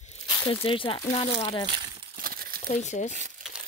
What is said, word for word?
because there's not a lot of places